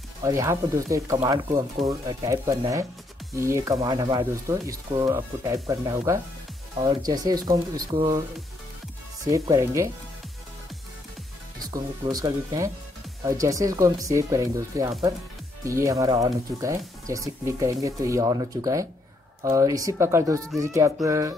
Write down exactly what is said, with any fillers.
और यहाँ पर दोस्तों एक कमांड को हमको टाइप करना है, ये कमांड हमारा दोस्तों, इसको आपको टाइप करना होगा। और जैसे इसको हम इसको सेव करेंगे, इसको हम क्लोज कर देते हैं। और जैसे इसको हम सेव करेंगे दोस्तों यहाँ पर, तो ये हमारा ऑन हो चुका है। जैसे क्लिक करेंगे तो ये ऑन हो चुका है। और इसी प्रकार दोस्तों जैसे कि आप